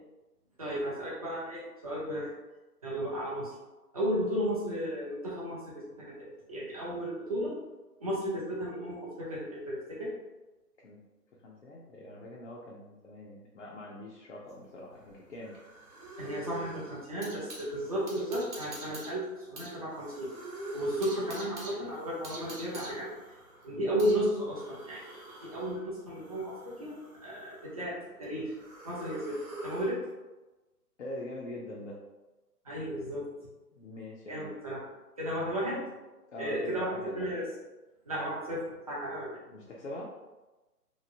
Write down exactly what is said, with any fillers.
طيب هسألك بقى أنا إيه سؤال بيرفكت. يلا بقى على مصر. أول بطولة مصر منتخب مصر كسبتها كانت إمتى؟ يعني أول بطولة مصر كسبتها من أمم أفريقيا كانت إمتى تفتكر؟ كان في الخمسينات تقريبا، انا فاكر ان هو كان من زمان يعني، ما, ما عنديش رقم بصراحة، كان كام؟ هي صح في الخمسينات بس بالظبط بالظبط كانت سنة ألف وتسعمية وسبعة وخمسين. والصدفة كمان أعتقد أقول لك معلومة كتير على حاجة، إن دي أول نسخة أصلا، يعني دي أول نسخة من أمم أفريقيا آه، تتلعب في التاريخ مصر كسبتها. أنت مدرك؟ ايه ده جامد جدا ده. أيوه بالظبط. ماشي يا عم. جامد بصراحة. كده واحد واحد. اه آه، كده كده واحد واحد صفر واحد. ليا لسه. لا واحد صفر، بتضحك عليا ولا إيه؟ مش تحسبها؟